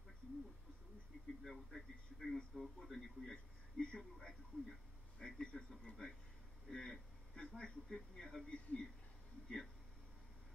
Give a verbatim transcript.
Почему вот ПСУшники для вот этих с четырнадцатого года не хуячат? Еще говорю, это хуйня. А это сейчас оправдать. Э, ты знаешь, вот ты мне объясни, дед.